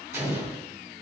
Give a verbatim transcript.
(no speech)